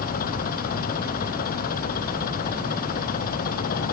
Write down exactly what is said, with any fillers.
(no speech)